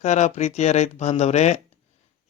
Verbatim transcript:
ನಮಸ್ಕಾರ ಪ್ರೀತಿಯ ರೈತ ಬಾಂಧವರೇ,